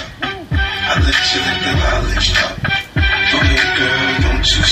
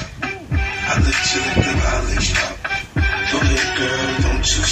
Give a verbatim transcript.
I let you let the mileage stop. Don't let go, don't you